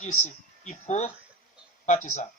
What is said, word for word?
disse, e for batizado.